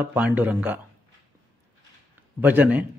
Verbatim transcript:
ಪಾಂಡುರಂಗ ಭಜನೆ